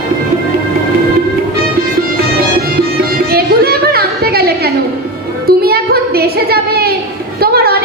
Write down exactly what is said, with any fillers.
এগুলো এবার আনতে গেলে কেন? তুমি এখন দেশে যাবে, তোমার